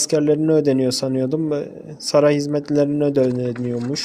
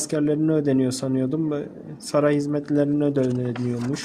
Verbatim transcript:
Askerlerine ödeniyor sanıyordum. Saray hizmetlerine de ödeniyormuş.